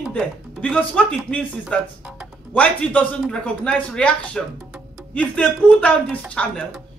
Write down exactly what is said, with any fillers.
there. Because what it means is that Y T doesn't recognize reaction. If they pull down this channel,